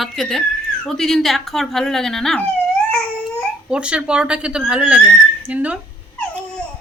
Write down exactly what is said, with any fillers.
ভাত খেতে। প্রতিদিন তো এক খাওয়ার ভালো লাগে না না, ওটসের পরোটা খেতে ভালো লাগে, কিন্তু